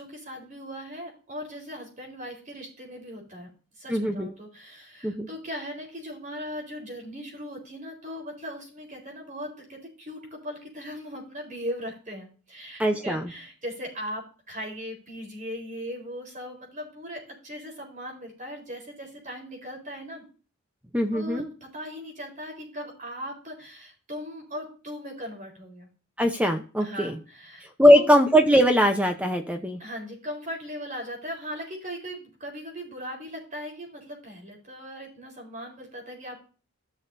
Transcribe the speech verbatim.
के साथ भी हुआ है और जैसे हस्बैंड वाइफ के रिश्ते में भी होता है, हुँ, सच हुँ, हुँ। बताऊँ तो। हुँ, हुँ। तो क्या है ना कि जो हमारा जो जर्नी शुरू होती है ना, तो मतलब उसमें कहते हैं ना, बहुत कहते हैं क्यूट कपल की तरह हम अपना बिहेव रखते हैं, ठीक है? अच्छा। जैसे आप खाइए, पीजिए, ये वो सब मतलब पूरे अच्छे से सम्मान मिलता है, और जैसे-जैसे टाइम निकलता है ना, हुँ, हुँ, तो हुँ। पता ही नहीं चलता कि कब आप, तुम और तू में कन्वर्ट हो गया। अच्छा, ओके। हाँ, वो एक तो कम्फर्ट लेवल आ जाता है तभी। हाँ जी, कम्फर्ट लेवल आ जाता है। हालाँकि कहीं-कहीं कभी-कभी बुरा भी लगता है कि मतलब पहले तो यार इतना सम्मान मिलता था कि आप